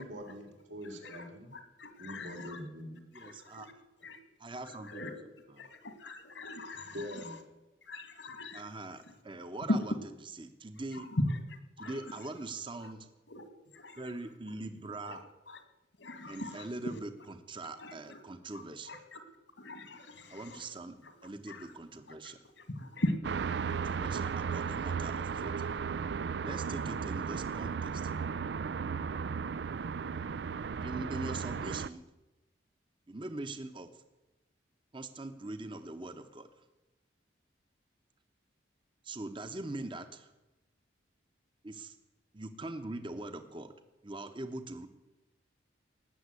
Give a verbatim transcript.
Everybody always um, yes, I, I have something to say. Yeah. Uh-huh. Uh, what I wanted to say today, today I want to sound very liberal and a little bit contra, uh, controversial. I want to sound a little bit controversial. Controversial about the matter of voting. Let's take it in this context. In, in your submission, you made mention of constant reading of the Word of God. So does it mean that if you can't read the Word of God, you are able to